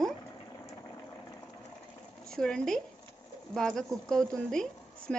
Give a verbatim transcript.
చూడండి బాగా కుక్ అవుతుంది. స్మెల్